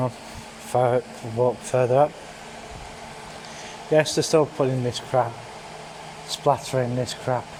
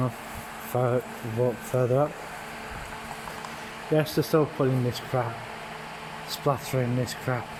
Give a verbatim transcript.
far, walk further up. Yes, they're still putting this crap, splattering this crap